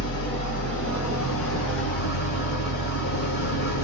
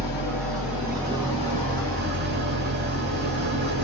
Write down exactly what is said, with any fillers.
(no speech)